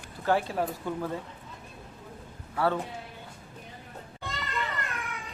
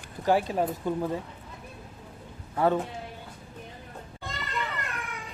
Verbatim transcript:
तू काय केलं आरू स्कूलमध्ये? आरू